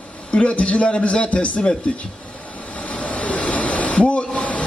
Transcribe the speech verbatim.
üreticilerimize teslim ettik. Bu